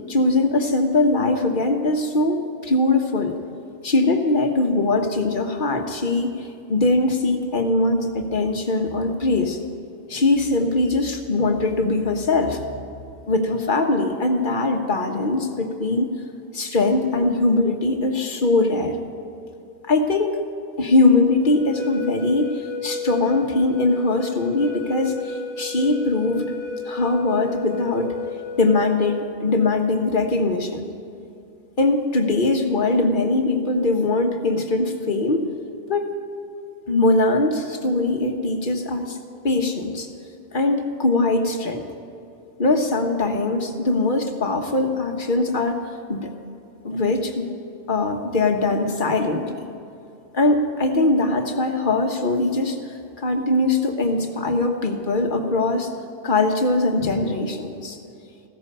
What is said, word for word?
Choosing a simple life again is so beautiful. She didn't let war change her heart. She didn't seek anyone's attention or praise. She simply just wanted to be herself with her family, and that balance between strength and humility is so rare. I think humility is a very strong theme in her story because she proved her worth without demanding demanding recognition. In today's world, many people they want instant fame, but Mulan's story it teaches us patience and quiet strength. You know, sometimes the most powerful actions are d- which uh, they are done silently, and I think that's why her story just continues to inspire people across cultures and generations.